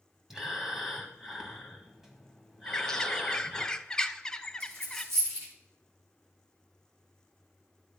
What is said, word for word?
(no speech)